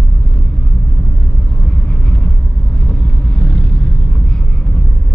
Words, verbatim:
(no speech)